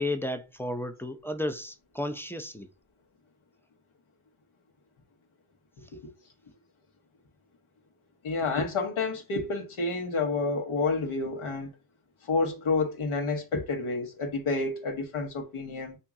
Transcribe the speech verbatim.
pay that forward to others consciously. Yeah, and sometimes people change our worldview and force growth in unexpected ways. A debate, a difference opinion,